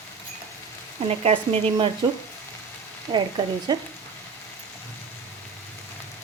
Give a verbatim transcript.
અને કાશ્મીરી મરચું એડ કર્યું છે.